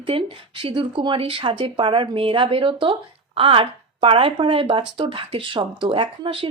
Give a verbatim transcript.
দিতেন, সিঁদুর কুমারী সাজে পাড়ার মেয়েরা বেরোতো আর পাড়ায় পাড়ায় বাজতো ঢাকের শব্দ। এখন আর